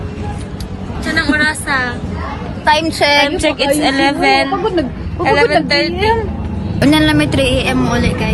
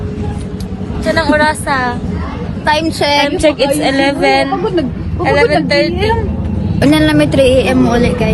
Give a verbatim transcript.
Siya ng oras na. Time check. Time check, it's eleven. eleven thirty. Unan lang may three a m ulit, guys.